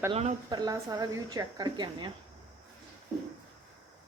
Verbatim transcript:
ਪਹਿਲਾਂ ਨਾ ਉੱਪਰਲਾ ਸਾਰਾ ਵਿਊ ਚੈੱਕ ਕਰਕੇ ਆਉਂਦੇ ਹਾਂ।